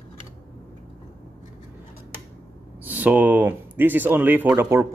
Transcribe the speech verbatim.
So this is only for the purpose